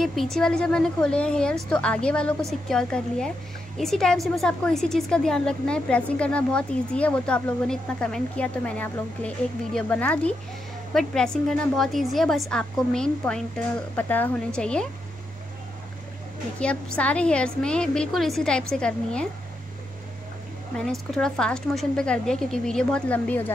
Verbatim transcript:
ये पीछे वाले जब मैंने खोले हैं हेयर्स तो आगे वालों को सिक्योर कर लिया है। इसी टाइप से बस आपको इसी चीज़ का ध्यान रखना है। प्रेसिंग करना बहुत ईजी है, वो तो आप लोगों ने इतना कमेंट किया तो मैंने आप लोगों के लिए एक वीडियो बना दी। बट प्रेसिंग करना बहुत ईजी है, बस आपको मेन पॉइंट पता होने चाहिए। देखिए अब सारे हेयर्स में बिल्कुल इसी टाइप से करनी है। मैंने इसको थोड़ा फास्ट मोशन पे कर दिया क्योंकि वीडियो बहुत लंबी हो जाती है।